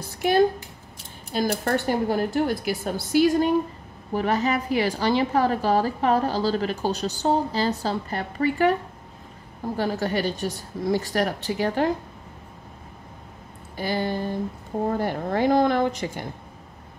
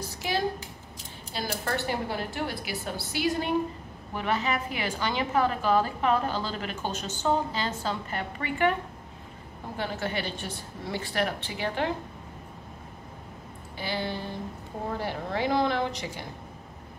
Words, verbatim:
skin. And the first thing we're going to do is get some seasoning. What I have here is onion powder, garlic powder, a little bit of kosher salt, and some paprika. I'm going to go ahead and just mix that up together and pour that right on our chicken.